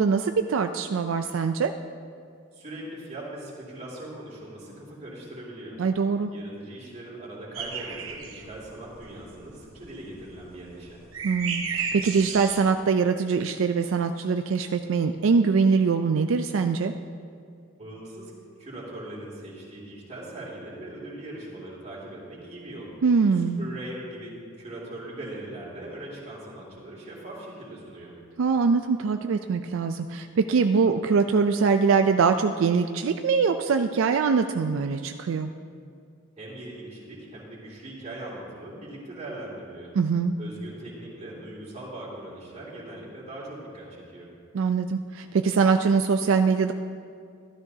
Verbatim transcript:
Nasıl bir tartışma var sence? Sürekli fiyat ve spekülasyon konuşulması kafa karıştırabiliyor. Ay doğru. Yaratıcı işlerin arada kaybolması dijital sanat dünyasında sıkça dile getirilen bir endişe. Hımm. Peki dijital sanatta yaratıcı işleri ve sanatçıları keşfetmenin en güvenilir yolu nedir sence? Bağımsız küratörlerin seçtiği dijital sergileri ve ödüllü yarışmaları takip etmek iyi bir yol. Super Hımm. Rare gibi küratörlü galerilerde öne çıkan sanatçıları şeffaf şekilde sunuyor. A, anladım, takip etmek lazım. Peki bu küratörlü sergilerde daha çok yenilikçilik mi yoksa hikâye anlatımı mı öne çıkıyor? Hem yenilikçilik hem de güçlü hikaye anlatımı birlikte değerlendiriliyor. Hı hı. Özgün teknikle duygusal bağ kuran işler genellikle daha çok dikkat çekiyor. Anladım. Peki sanatçının sosyal medyada